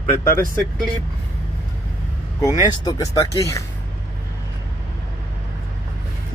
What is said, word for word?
apretar ese clip con esto que está aquí.